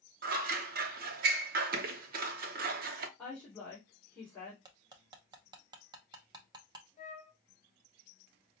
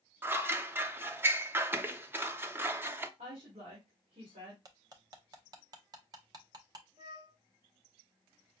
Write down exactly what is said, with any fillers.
I should like, he said.